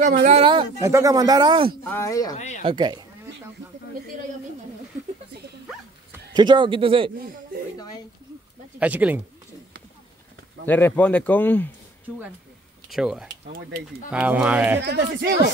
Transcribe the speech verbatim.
¿Me toca mandar a? ¿Me toca mandar a? A ella. Ok. Yo tiro yo mismo. Chucho, quítese. A Chiquilín. Le responde con... Sugar. Sugar. Vamos a ver.